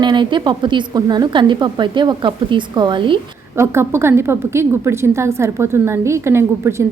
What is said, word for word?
నేనైతే పప్పు తీసుకుంటున్నాను. కందిపప్పు అయితే ఒక కప్పు తీసుకోవాలి. ఒక కప్పు కందిపప్పుకి గుప్పిడి చింతాకు సరిపోతుందండి. ఇక్కడ నేను గుప్పిడి చింత